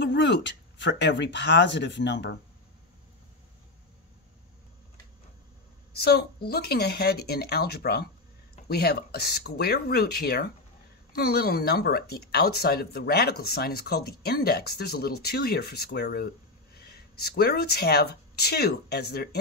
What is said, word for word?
the root for every positive number. So looking ahead in algebra, we have a square root here. A little number at the outside of the radical sign is called the index. There's a little two here for square root. Square roots have two as their